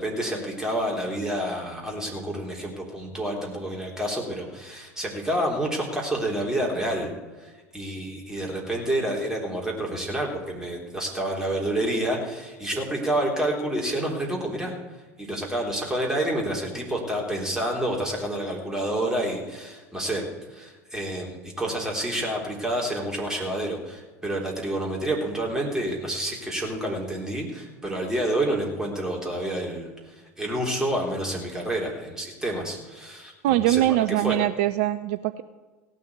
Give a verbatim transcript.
De repente se aplicaba a la vida, ahora no se me ocurre un ejemplo puntual, tampoco viene al caso, pero se aplicaba a muchos casos de la vida real. Y, y de repente era, era como re profesional, porque me, no sé, estaba en la verdulería y yo aplicaba el cálculo y decía, no, re loco, mirá. Y lo sacaba, lo saco del aire mientras el tipo está pensando o está sacando la calculadora y no sé, eh, y cosas así ya aplicadas era mucho más llevadero. Pero la trigonometría puntualmente, no sé si es que yo nunca lo entendí, pero al día de hoy no le encuentro todavía el, el uso, al menos en mi carrera, en sistemas. No, No yo sé para menos, qué fuera. imagínate, o sea, yo para qué.